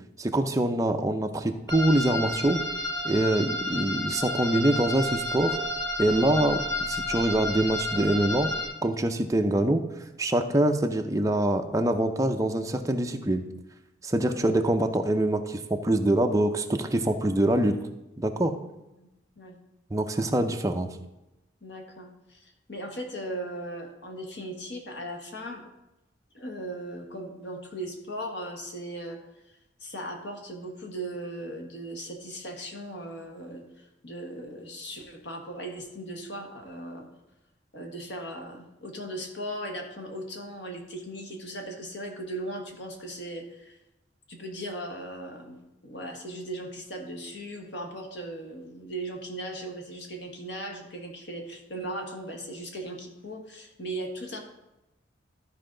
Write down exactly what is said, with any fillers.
C'est comme si on a, on a pris tous les arts martiaux et euh, ils ils sont combinés dans un seul sport. Et là, si tu regardes des matchs de M M A, comme tu as cité Ngannou, chacun, c'est-à-dire il a un avantage dans une certaine discipline. C'est-à-dire tu as des combattants M M A qui font plus de la boxe, d'autres qui font plus de la lutte. D'accord? Ouais, Donc c'est ça la différence. d'accord. Mais en fait, euh, en définitive, à la fin, euh, comme dans tous les sports, euh, c'est, euh, ça apporte beaucoup de, de satisfaction euh, de, sur- par rapport à l'estime de soi, euh, euh, de faire euh, autant de sport et d'apprendre autant les techniques et tout ça, parce que c'est vrai que de loin, tu penses que c'est, tu peux dire, euh, voilà, c'est juste des gens qui se tapent dessus, ou peu importe, euh, des gens qui nagent, oh, bah, c'est juste quelqu'un qui nage, ou quelqu'un qui fait le marathon, bah, c'est juste quelqu'un qui court, mais il y a tout un